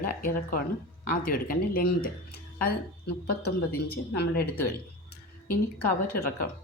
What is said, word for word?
ഇറക്കമാണ് ആദ്യം എടുക്കേണ്ടത്. ലെങ്ത് അത് മുപ്പത്തൊമ്പത് ഇഞ്ച് നമ്മൾ എടുത്തു കഴിഞ്ഞു. ഇനി കവർ ഇറക്കം